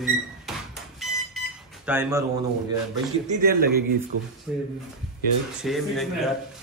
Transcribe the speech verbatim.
Timer on हो गया है भाई। कितनी देर लगेगी इसको? छह मिनट। छह मिनट